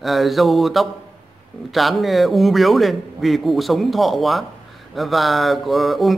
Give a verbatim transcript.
à, râu tóc trán u biếu lên vì cụ sống thọ quá và ôm